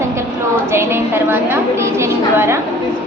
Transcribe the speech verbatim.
సెంటర్లో జాయిన్ అయిన తర్వాత రీజనింగ్ ద్వారా